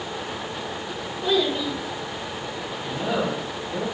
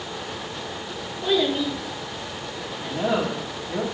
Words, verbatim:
What does it mean? No.